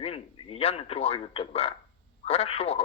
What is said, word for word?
Він, я не трогаю тебе. Хорошо,